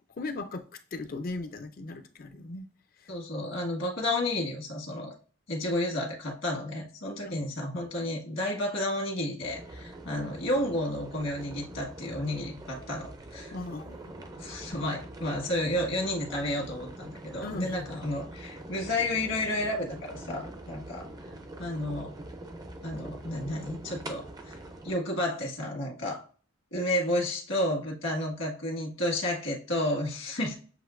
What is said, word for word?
米ばっか食ってるとねみたいな気になる時あるよね。そうそう、あの爆弾おにぎりをさ、その越後ユーザーで買ったのね。その時にさ、本当に大爆弾おにぎりで、あのよん合のお米を握ったっていうおにぎり買ったの。まあ、まあ、それを よ, よにんで食べようと思ったんだけど、うん、でなんかあの具材をいろいろ選べたからさ、なんかあのあのな何ちょっと欲張ってさ、なんか梅干しと豚の角煮と鮭と